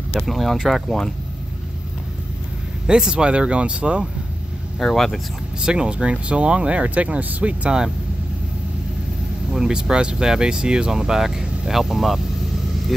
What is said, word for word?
Definitely on track one. This is why they were going slow, or why the signal was green for so long. They are taking their sweet time. Wouldn't be surprised if they have A C Us on the back to help them up.